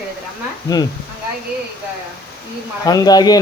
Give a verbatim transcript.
ಹೇಳಿದ್ರಮ್ಮ. ಹ್ಮ್ ಹಂಗಾಗಿ ಈಗ ಈಗ ಹಂಗಾಗಿ